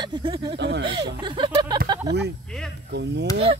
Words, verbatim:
当然是。喂，狗奴。